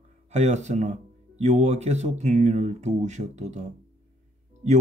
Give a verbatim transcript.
하였으나 여호와께서 국민을 도우셨도다.